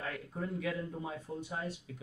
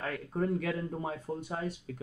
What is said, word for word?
I couldn't get into my full size because